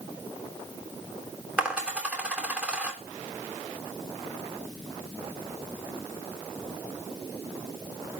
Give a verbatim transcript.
(no speech)